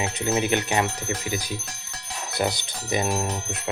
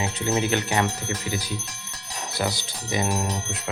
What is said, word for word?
actually medical camp থেকে ফিরেছি just, দেন পুষ্পা